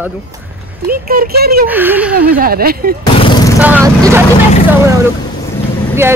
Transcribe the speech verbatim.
ये कर क्या रही है मुझे नहीं समझ आ रहा है। हाँ तो जाते मैं ऐसे जाऊँ लोग